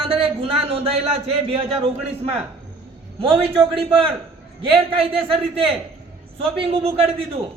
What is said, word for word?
અંદર ગુના નોંધાયેલા છે બે હજાર ઓગણીસ માં મોવી ચોકડી પર ગેરકાયદેસર રીતે શોપિંગ ઊભું કરી દીધું.